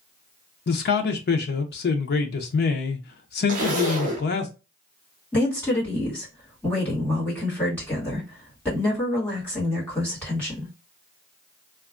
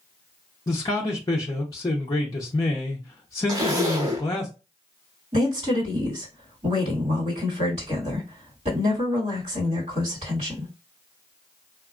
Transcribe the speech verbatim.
The Scottish bishops, in great dismay, sent the Dean of Glasgow. They had stood at ease, waiting while we conferred together, but never relaxing their close attention.